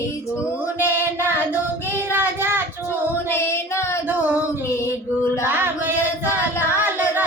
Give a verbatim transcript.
छूने न दूंगी राजा छूने न दूंगी गुलाब